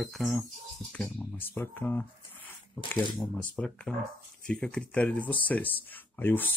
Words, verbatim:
cá, eu quero uma mais pra cá, eu quero uma mais pra cá. Fica a critério de vocês. Aí o